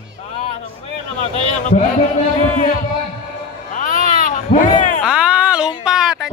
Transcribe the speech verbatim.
Ah, lompat.